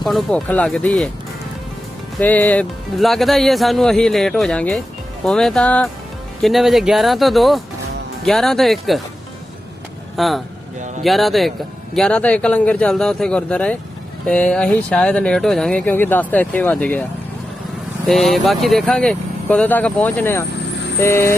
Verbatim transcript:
ਆਪਾਂ ਨੂੰ ਭੁੱਖ ਲੱਗਦੀ ਏ ਤੇ ਲੱਗਦਾ ਹੀ ਸਾਨੂੰ ਅਸੀਂ ਲੇਟ ਹੋ ਜਾਾਂਗੇ। ਉਵੇਂ ਤਾਂ ਕਿੰਨੇ ਵਜੇ ਗਿਆਰਾਂ ਤੋਂ ਦੋ ਗਿਆਰਾਂ ਤੋਂ ਇੱਕ ਹਾਂ ਗਿਆਰਾਂ ਤੋਂ ਇੱਕ ਗਿਆਰਾਂ ਤੋਂ ਇੱਕ ਲੰਗਰ ਚੱਲਦਾ ਉੱਥੇ ਗੁਰਦੁਆਰੇ ਤੇ ਅਸੀਂ ਸ਼ਾਇਦ ਲੇਟ ਹੋ ਜਾਾਂਗੇ ਕਿਉਂਕਿ ਦਸ ਤਾਂ ਇੱਥੇ ਵੱਜ ਗਿਆ ਤੇ ਬਾਕੀ ਦੇਖਾਂਗੇ ਕਦੋਂ ਤੱਕ ਪਹੁੰਚਨੇ ਆ ਤੇ